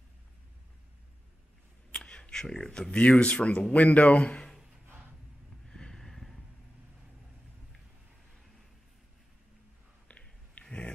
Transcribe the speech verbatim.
Show you the views from the window.